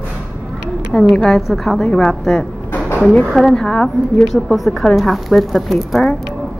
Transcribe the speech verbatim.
And you guys, look how they wrapped it. When you cut in half, you're supposed to cut in half with the paper.